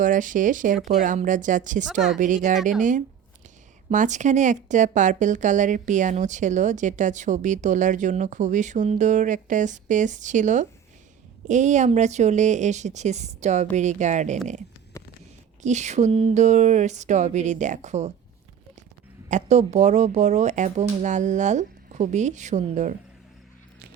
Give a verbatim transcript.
করা শেষ। এরপর আমরা যাচ্ছি স্ট্রবেরি গার্ডেনে। মাঝখানে একটা পার্পল কালারের পিয়ানো ছিল, যেটা ছবি তোলার জন্য খুবই সুন্দর একটা স্পেস ছিল। এই আমরা চলে এসেছি স্ট্রবেরি গার্ডেনে। কি সুন্দর স্ট্রবেরি দেখো, এত বড় বড় এবং লাল লাল, খুবই সুন্দর।